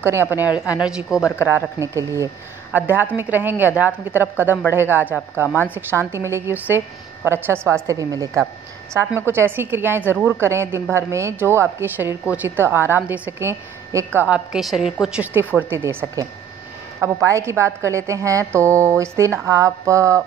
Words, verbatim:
करें अपने एनर्जी को बरकरार रखने के लिए। आध्यात्मिक रहेंगे, अध्यात्म की तरफ कदम बढ़ेगा आज आपका, मानसिक शांति मिलेगी उससे और अच्छा स्वास्थ्य भी मिलेगा। साथ में कुछ ऐसी क्रियाएं ज़रूर करें दिन भर में जो आपके शरीर को उचित आराम दे सकें, एक आपके शरीर को चुस्ती फुर्ती दे सकें। अब उपाय की बात कर लेते हैं तो इस दिन आप